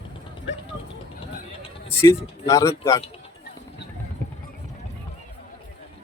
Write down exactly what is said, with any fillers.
This is Narat Ghat.